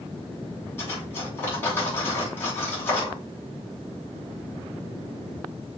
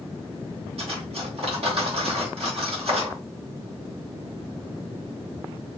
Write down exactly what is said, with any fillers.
(no speech)